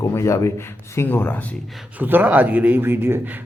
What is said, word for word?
কমে যাবে সিংহ রাশি। সুতরাং আজকের এই ভিডিও